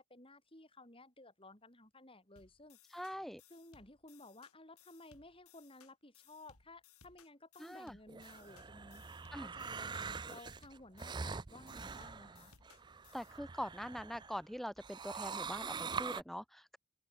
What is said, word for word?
เป็นหน้าที่คราวเนี้ยเดือดร้อนกันทั้งแผนกเลย ซึ่ง ใช่ ซึ่งอย่างที่คุณบอกว่า อ้าว แล้วทำไมไม่ให้คนนั้นรับผิดชอบ ถ้า ถ้าไม่งั้นก็ต้อองแบ่งา เงินมา โอ้โฮ ตรงนี้อเข้าา ใจเลยค่ะ แล้วทางหัวหน้าว่าไงบ้างอะคะ? แต่คือก่อนหน้านั้นน่ะ ก่อนที่เราจะเป็นตัวแทนหมู่บ้านออกไปพูดอะเนาะ